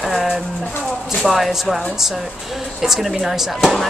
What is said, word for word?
um, Dubai as well, so it's going to be nice out there.